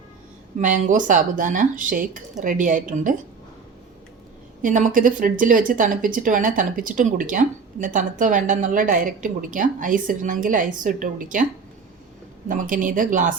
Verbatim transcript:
Mango sabudana shake ready ആയിട്ടുണ്ട്. ഇനി നമുക്കിത് ഫ്രിഡ്ജിൽ വെച്ച് തണുപ്പിച്ചിട്ട് വേണേൽ തണുപ്പിച്ചിട്ടും കുടിക്കാം. പിന്നെ തണുത്ത വേണ്ടെന്നുള്ള ഡയറക്റ്റും കുടിക്കാം. ഐസ് ഇടണമെങ്കിൽ ഐസ് ഇട്ട് കുടിക്കാം. നമുക്കിനി ഇത് ഗ്ലാസ്